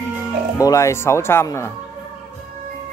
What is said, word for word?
Bộ này sáu trăm nè.